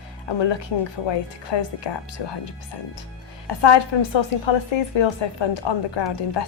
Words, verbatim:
and we're looking for ways to close the gap to one hundred percent. Aside from sourcing policies, we also fund on-the-ground investment